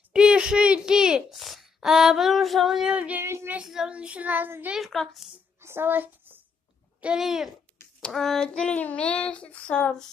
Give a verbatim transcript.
必须идти, а, потому что у нее девять месяцев начинается стрижка, осталось три, три месяца.